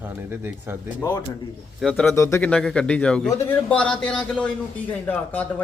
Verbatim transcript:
ਖਾਣੇ ਦੇ ਦੇਖ ਸਕਦੇ ਜੀ ਬਹੁਤ ਠੰਡੀ ਜੀ। ਤੇ ਉਤਰਾ ਦੁੱਧ ਕਿੰਨਾ ਕੁ ਕੱਢੀ ਜਾਊਗੀ? ਦੁੱਧ ਵੀਰ ਬਾਰਾਂ ਤੇਰਾਂ ਕਿਲੋ ਇਹਨੂੰ ਕੀ ਕਹਿੰਦਾ ਕੱਦ